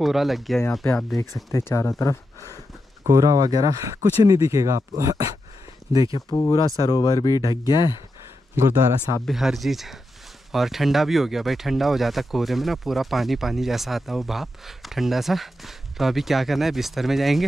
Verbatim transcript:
कोहरा लग गया यहाँ पे, आप देख सकते हैं चारों तरफ कोहरा वगैरह कुछ नहीं दिखेगा आपको। देखिए पूरा सरोवर भी ढक गया है, गुरुद्वारा साहब भी, हर चीज़, और ठंडा भी हो गया भाई। ठंडा हो जाता कोहरे में ना, पूरा पानी पानी जैसा आता है वो भाप ठंडा सा। तो अभी क्या करना है, बिस्तर में जाएंगे